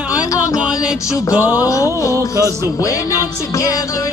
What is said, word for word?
I will not let you go, cause we're not together.